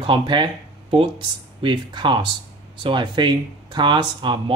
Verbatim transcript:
compare boats with cars. So I think cars are more